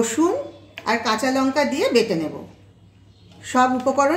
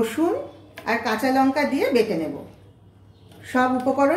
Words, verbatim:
রসুন আর কাঁচা লঙ্কা দিয়ে বেটে নেব। সব উপকরণ